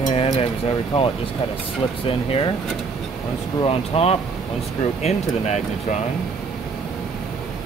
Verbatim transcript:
And as I recall, it just kind of slips in here. One screw on top, one screw into the magnetron.